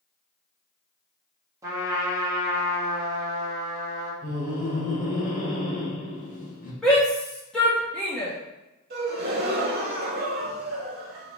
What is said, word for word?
mister Peanut!